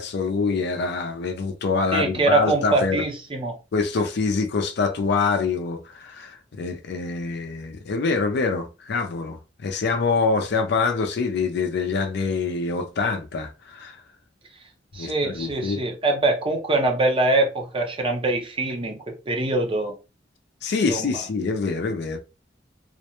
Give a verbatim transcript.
Adesso lui era venuto alla Sì, che era ribalta per compatissimo. questo fisico statuario. Eh, eh, è vero, è vero, cavolo. E siamo, stiamo parlando, sì, di- di- degli anni ottanta. Mi sa Sì, di sì, sì. sì. E beh, comunque è una bella epoca, c'erano bei film in quel periodo, Sì, sì, insomma. sì, è vero, è vero.